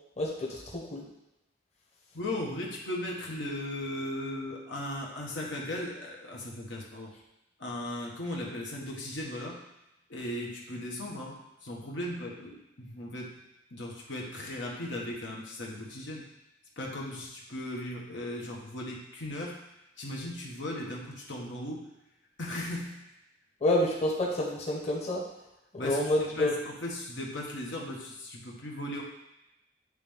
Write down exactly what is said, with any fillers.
Ouais, ça peut être trop cool. Oui, en vrai, tu peux mettre le... un, un sac à gaz, un sac à gaz, pardon. Un, comment on l'appelle, sac d'oxygène, voilà. Et tu peux descendre, hein, sans problème. En fait, genre, tu peux être très rapide avec un petit sac d'oxygène. C'est pas comme si tu peux euh, genre voler qu'une heure. T'imagines, tu voles et d'un coup tu tombes en haut. Ouais, mais je pense pas que ça fonctionne comme ça. Bah, en, si mode, tu dépasses, en fait, si tu dépasses les heures, bah, tu, tu peux plus voler.